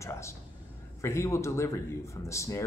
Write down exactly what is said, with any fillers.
trust. For he will deliver you from the snare